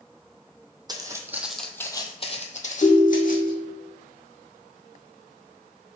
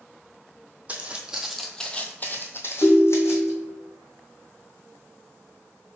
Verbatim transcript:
(no speech)